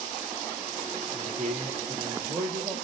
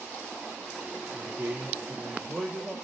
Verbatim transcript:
Jadi boleh juga